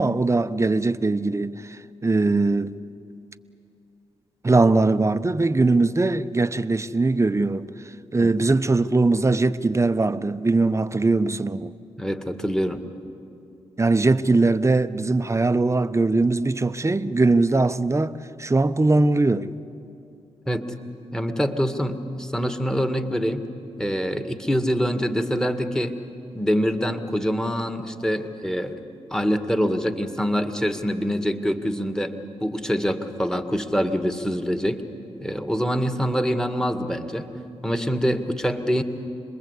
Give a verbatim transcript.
o da gelecekle ilgili e, planları vardı ve günümüzde gerçekleştiğini görüyorum. E, bizim çocukluğumuzda jetgiller vardı. Bilmiyorum, hatırlıyor musun onu? Evet, hatırlıyorum. Yani jetgillerde bizim hayal olarak gördüğümüz birçok şey günümüzde aslında şu an kullanılıyor. Evet. Ya Mithat dostum, sana şunu örnek vereyim. Ee, iki yüz yıl önce deselerdi ki demirden kocaman işte e, aletler olacak. İnsanlar içerisine binecek, gökyüzünde bu uçacak falan, kuşlar gibi süzülecek. E, o zaman insanlar inanmazdı bence. Ama şimdi uçak değil